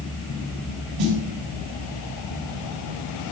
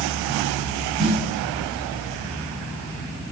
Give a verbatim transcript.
(no speech)